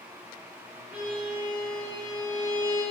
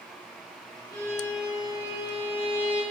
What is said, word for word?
(no speech)